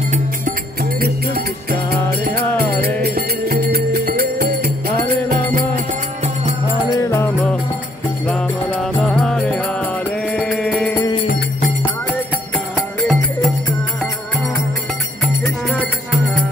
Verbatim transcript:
Krishna Krishna Hare Hare Hare Rama Hare Rama Rama Rama Hare Hare Hare Krishna Hare Krishna Krishna Krishna